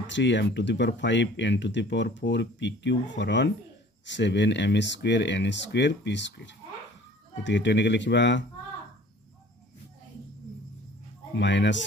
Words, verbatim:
three M to the power five N to the power four P Q হরণ seven M square N square P square গতিকে এইটো এনেকৈ লিখিবা minus